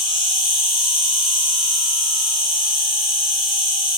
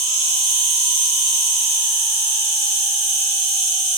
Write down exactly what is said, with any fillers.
(no speech)